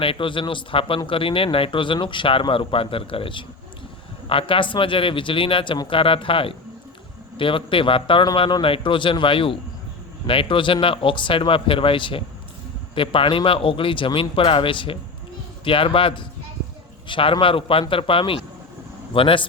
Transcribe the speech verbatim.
નાઇટ્રોજનનું સ્થાપન કરીને નાઇટ્રોજનનું ક્ષારમાં રૂપાંતર કરે છે. આકાશમાં જ્યારે વીજળીના ચમકારા થાય તે વખતે વાતાવરણમાંનો નાઇટ્રોજન વાયુ નાઇટ્રોજનના ઓક્સાઇડમાં ફેરવાય છે. તે પાણીમાં ઓગળી જમીન પર આવે છે. ત્યારબાદ ક્ષારમાં રૂપાંતર પામી વનસ્પતિ